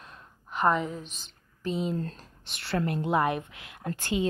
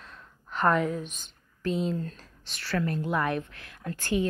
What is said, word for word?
has been streaming live until